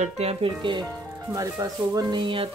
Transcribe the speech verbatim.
करते हैं फिर कि हमारे पास ओवन नहीं है